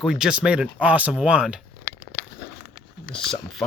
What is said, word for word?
we just made an awesome wand. This is something fun.